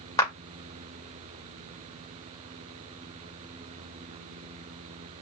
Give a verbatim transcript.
(no speech)